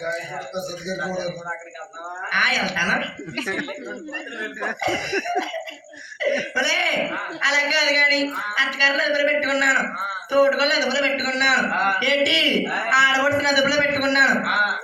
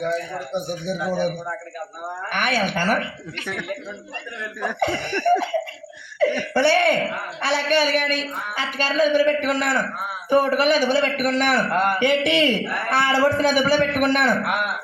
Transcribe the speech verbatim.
వెళ్తాను అలా కాదు కానీ అత్తగారిని అదుపులో పెట్టుకున్నాను, తోడుగోళ్ళు అదుపులో పెట్టుకున్నాను, ఏంటి ఆడబడుతున్న అదుపులో పెట్టుకున్నాను.